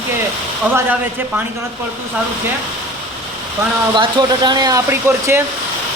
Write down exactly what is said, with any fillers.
કે અવાજ આવે છે, પાણી તો નથી પડતું, સારું છે. પણ વાછો ટટાણે આપણી કોર છે